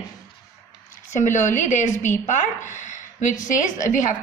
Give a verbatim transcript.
Similarly, there is B part, which says we have